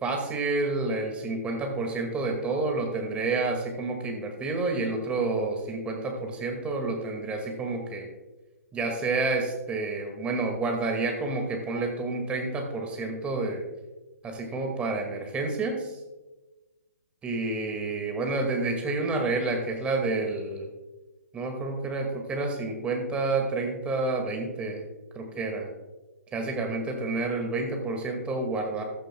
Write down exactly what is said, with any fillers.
Fácil, el cincuenta por ciento de todo lo tendré así como que invertido y el otro cincuenta por ciento lo tendré así como que, ya sea, este, bueno, guardaría como que ponle tú un treinta por ciento de, así como para emergencias. Y bueno, de, de hecho hay una regla que es la del, no me acuerdo que era, creo que era cincuenta treinta veinte creo que era, que básicamente tener el veinte por ciento guardado